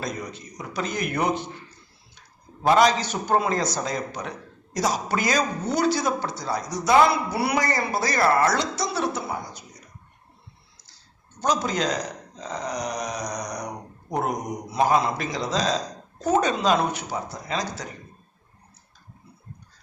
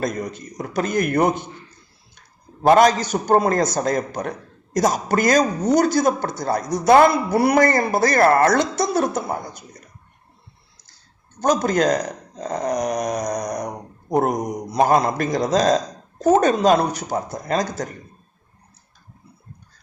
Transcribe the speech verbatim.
யோகி, ஒரு பெரிய யோகி வராகி சுப்பிரமணிய சடையப்பர் இதை அப்படியே ஊர்ஜிதப்படுத்துகிறார். இதுதான் உண்மை என்பதை அழுத்தம் திருத்தமாக சொல்கிறார். இவ்வளோ பெரிய ஒரு மகான் அப்படிங்கிறத கூட இருந்து அனுபவிச்சு பார்த்தேன், எனக்கு தெரியும்.